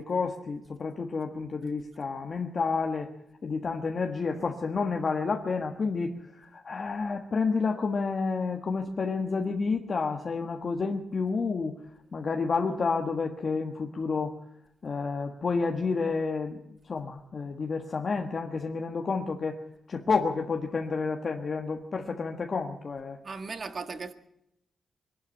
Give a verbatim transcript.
costi, soprattutto dal punto di vista mentale e di tante energie, forse non ne vale la pena, quindi eh, prendila come, come esperienza di vita, sei una cosa in più, magari valuta dove che in futuro eh, puoi agire insomma eh, diversamente, anche se mi rendo conto che c'è poco che può dipendere da te, mi rendo perfettamente conto. Eh. A me la cosa che